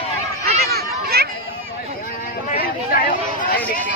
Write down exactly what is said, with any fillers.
Ada.